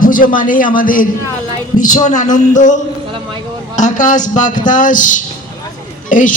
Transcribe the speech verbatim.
পুজো মানেই আমাদের ভীষণ আনন্দ। আকাশ বাগদাস এই